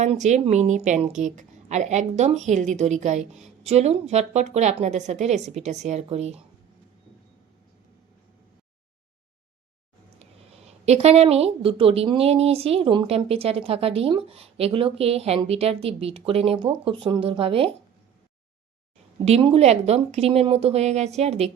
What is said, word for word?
যে mini pancake আর একদম healthy তরিকায়। চলুন ঝটপট করে আপনাদের সাথে রেসিপিটা শেয়ার করি। এখানে আমি দুটো ডিম নিয়ে নিয়েছি, রুম টেম্পারেচারে থাকা ডিম। এগুলোকে হ্যান্ড বিটার দিয়ে বিট করে নেব খুব সুন্দরভাবে। ডিমগুলো একদম ক্রিমের মতো হয়ে গেছে আর দেখ